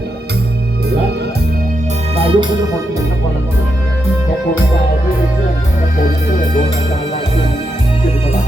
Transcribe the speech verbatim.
และนายกรัฐมนตรีนครปฐมขอบคุณดาวที่เชื่อมและโปรดิวเซอร์โดยอาจารย์ลายเซ็นจิตรพลา